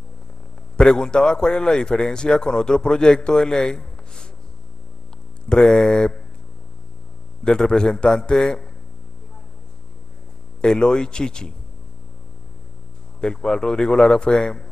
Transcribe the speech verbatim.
Preguntaba cuál es la diferencia con otro proyecto de ley re, del representante Eloy Chichi, del cual Rodrigo Lara fue